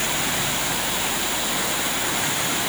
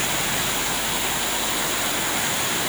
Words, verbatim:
(no speech)